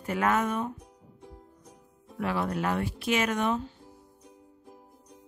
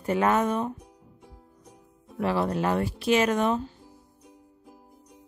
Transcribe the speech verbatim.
este lado, luego del lado izquierdo,